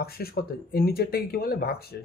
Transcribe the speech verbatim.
ভাগশেষ কত? এর নিচেরটাকে কি বলে? ভাগশেষ।